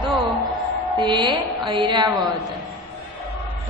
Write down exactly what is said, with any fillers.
તો તે ઐરાવત.